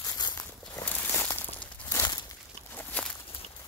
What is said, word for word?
(no speech)